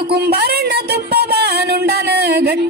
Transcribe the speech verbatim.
കുംഭാരണ്ണ തുപ്പവാനുണ്ടാണ് ഗട്ട